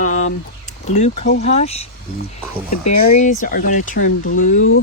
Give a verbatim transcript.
Um, blue cohosh. Blue cohosh. The berries are going to turn blue.